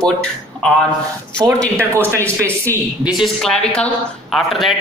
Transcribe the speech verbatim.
put on fourth intercostal space C. This is clavicle. After that